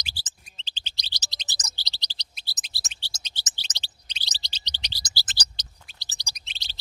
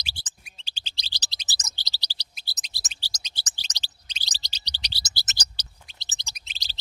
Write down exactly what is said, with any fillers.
(no speech)